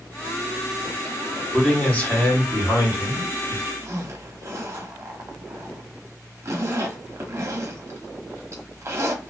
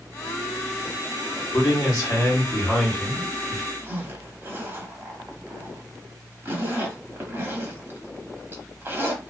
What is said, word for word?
Putting his hand behind him,